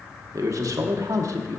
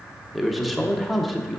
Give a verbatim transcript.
There is a solid house of you.